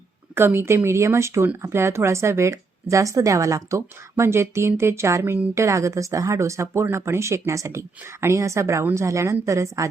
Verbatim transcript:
कमी ते मीडियमच ठेवून आपल्याला थोडासा वेळ जास्त द्यावा लागतो, म्हणजे तीन ते चार मिनिटं लागत असतं हा डोसा पूर्णपणे शेकण्यासाठी. आणि असा ब्राऊन झाल्यानंतरच